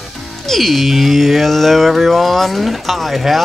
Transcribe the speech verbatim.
Hello everyone, I have